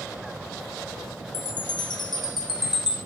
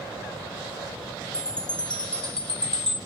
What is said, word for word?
(no speech)